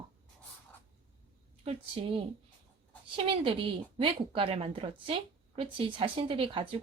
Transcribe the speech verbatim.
그렇지. 시민들이 왜 국가를 만들었지? 그렇지. 자신들이 가지고